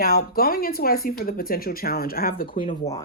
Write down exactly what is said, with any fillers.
Now, going into what I see for the potential challenge, I have the Queen of Wands.